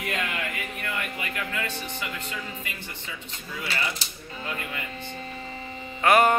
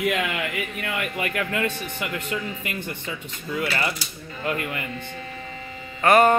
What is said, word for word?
Yeah, it, you know, like I've noticed that there's certain things that start to screw it up. Oh, he wins. Oh.